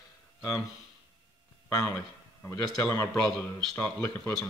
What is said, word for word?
Um, finally, I was just telling my brother to start looking for some